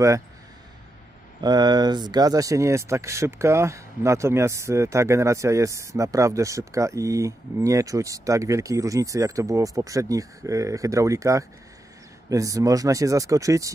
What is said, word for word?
Zgadza się, nie jest tak szybka, natomiast ta generacja jest naprawdę szybka i nie czuć tak wielkiej różnicy, jak to było w poprzednich hydraulikach, więc można się zaskoczyć.